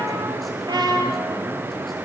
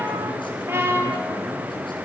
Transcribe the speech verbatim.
(no speech)